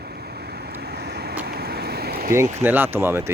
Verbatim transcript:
Piękne lato mamy tej